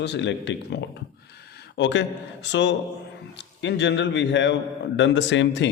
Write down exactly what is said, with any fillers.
electric mode. Okay, so in general we have done the same thing.